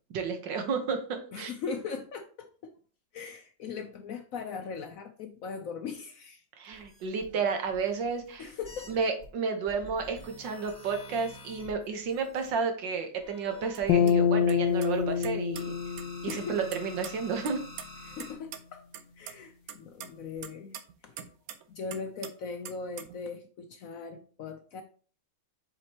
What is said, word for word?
Yo les creo. Y le pones para relajarte y puedes dormir. Literal, a veces me, me duermo escuchando podcast y, me, y sí me ha pasado que he tenido pesadillas y yo, bueno, ya no lo vuelvo a hacer y, y siempre lo termino haciendo. No, hombre. Yo lo que tengo es de escuchar podcast